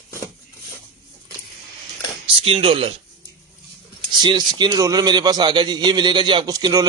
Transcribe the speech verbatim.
Skin roller skin roller मेरे पास आ गया जी। ये मिलेगा जी आपको स्किन रोलर